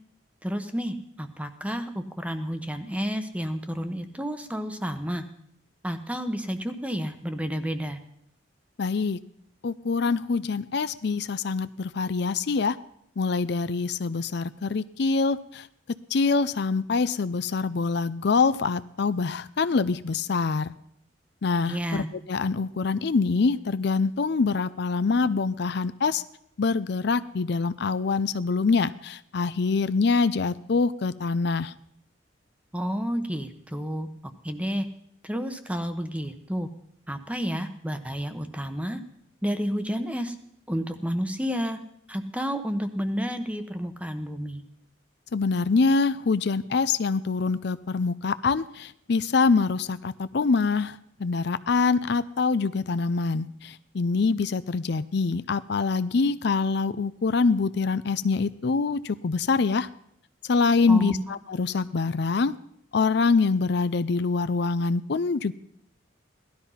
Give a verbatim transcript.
Terus nih, apakah ukuran hujan es yang turun itu selalu sama? Atau bisa juga ya berbeda-beda? Baik, ukuran hujan es bisa sangat bervariasi ya, mulai dari sebesar kerikil, kecil sampai sebesar bola golf atau bahkan lebih besar. Nah, Ya, perbedaan ukuran ini tergantung berapa lama bongkahan es bergerak di dalam awan sebelumnya, akhirnya jatuh ke tanah. oh gitu. Oke deh. Terus kalau begitu, apa ya bahaya utama dari hujan es untuk manusia atau untuk benda di permukaan bumi? Sebenarnya, hujan es yang turun ke permukaan bisa merusak atap rumah, kendaraan, atau juga tanaman. Ini bisa terjadi, apalagi kalau ukuran butiran esnya itu cukup besar ya. Selain bisa Oh, merusak barang, orang yang berada di luar ruangan pun juga